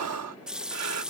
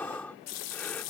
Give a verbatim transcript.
(no speech)